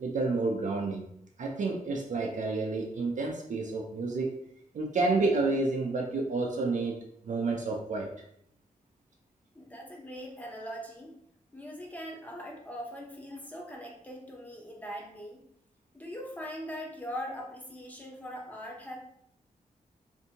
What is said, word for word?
little more grounding. I think it's like a really intense piece of music and can be amazing, but you also need moments of quiet. That's a great analogy. Music and art often feel so connected to me in that way. Do you find that your appreciation for art has